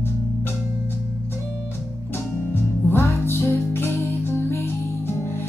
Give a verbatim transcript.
What you give me